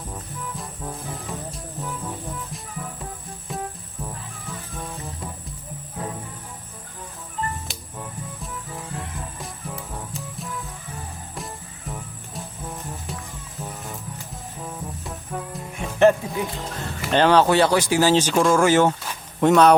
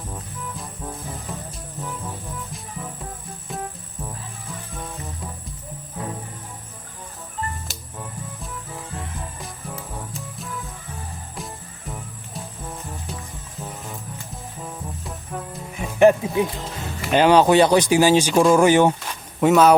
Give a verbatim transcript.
Ayan mga kuya ko, tingnan nyo si Kururoy oh. Uy, maawa.